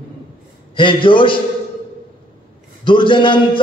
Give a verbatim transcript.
हे जोश दुर्जनांचा